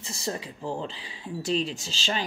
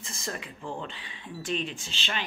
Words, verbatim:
It's a circuit board. Indeed, it's a shame.